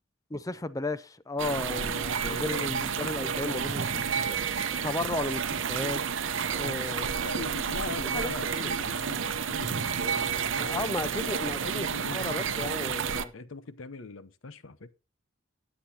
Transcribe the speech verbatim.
مستشفى ببلاش، اه. غير دار الايتام وغير تبرع للمستشفيات. آه، في في حاجات كتير. اه، ما اكيد ما اكيد مش خساره بس يعني. يعني انت ممكن تعمل مستشفى على فكره.